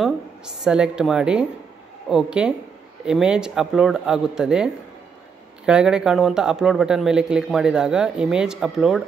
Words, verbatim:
Select ಮಾಡಿ okay image upload ಆಗುತ್ತದೆ. ಕೆಳಗಡೆ ಕಾಣುವಂಥ ಅಪ್ಲೋಡ್ ಬಟನ್ ಮೇಲೆ ಕ್ಲಿಕ್ ಮಾಡಿದಾಗ ಇಮೇಜ್ ಅಪ್ಲೋಡ್